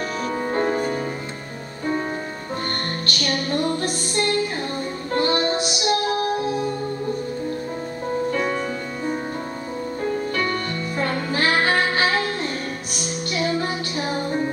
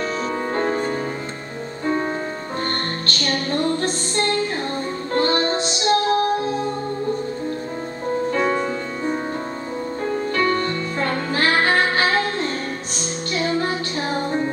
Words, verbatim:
Tremble the sing of my soul from my eyelids to my toes.